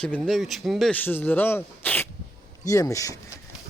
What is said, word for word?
iki binde üç bin beş yüz lira yemiş.